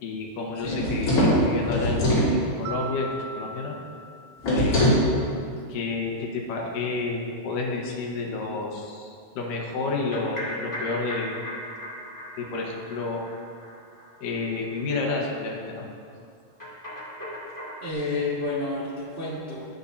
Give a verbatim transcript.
Y como yo soy viviendo allá en Colombia, colombiano, ¿qué, qué, te, ¿qué podés decir de los, lo mejor y lo, lo peor de, de, por ejemplo, eh, vivir allá simplemente, ¿no? Eh, bueno, te cuento.